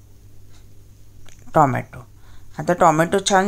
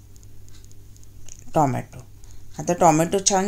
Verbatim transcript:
Tomato. आता tomato छान